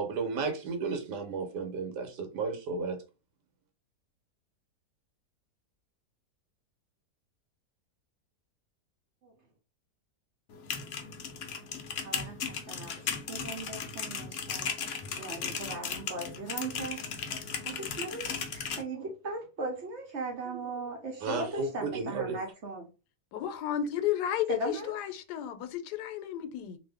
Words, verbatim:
و مکس میدونست من مافیام، بهم دست داد ما صحبت کن. خیلی بد بازی نکردم و اشتباه داشتم به همتون. بابا هانتری رای بکش تو هشتا، واسه چی رای نمیدی؟